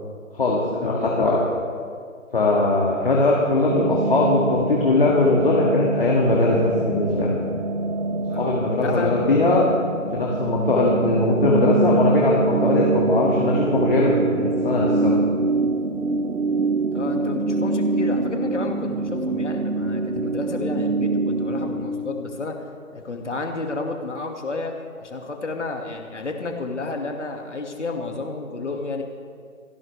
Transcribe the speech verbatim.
خالص أنا حتى فكانت علاقتي كلّها بالأصحاب والتنطيط واللعب والهزار هي كانت أيام المدارس بس بالنسبة لي. صحاب المدرسة اللي أنا فيها في نفس المنطقة اللي اللي موجود فيها المدرسة وأنا بعيد عن المنطقة ديّة فما باعرفش إن أنا أشوفهم غير من السنة للسنة. آه، أنت ما بتشوفهمش كتير، على فكرة أنا كمان ما كنت باشوفهم يعني لمّا كانت المدرسة بعيدة عن البيت وكنت باروحها بالمواصلات، بس أنا كنت عندي ترابط معاهم شوية عشان خاطر أنا يعني عيلتنا كلّها اللي أنا عايش فيها معظمهم كلّهم يعني